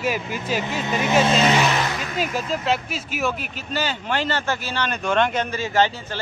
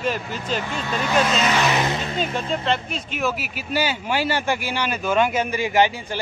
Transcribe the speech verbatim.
के पीछे किस तरीके से कितनी गजब प्रैक्टिस की होगी, कितने महीना तक इन्होंने दौरान के अंदर ये गाड़ी चलाई।